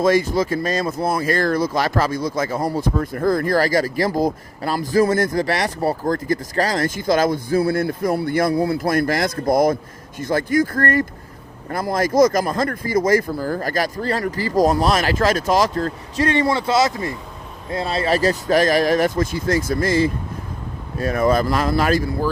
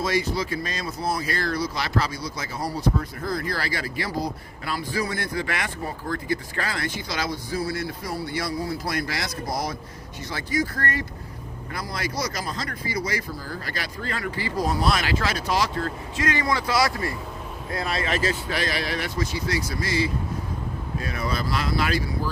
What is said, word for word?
middle-aged looking man with long hair. Look, I probably look like a homeless person to her. And here I got a gimbal, and I'm zooming into the basketball court to get the skyline. She thought I was zooming in to film the young woman playing basketball. And she's like, "You creep." And I'm like, "Look, I'm one hundred feet away from her. I got three hundred people online. I tried to talk to her. She didn't even want to talk to me." And I, I guess I, I, that's what she thinks of me. You know, I'm not, I'm not even worried.